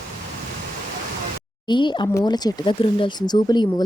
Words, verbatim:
ఈ ఆ మూల చెట్టు దగ్గర ఉండాల్సిన సూపులు ఈ మూల